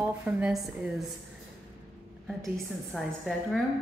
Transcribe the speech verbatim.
All from this is a decent sized bedroom.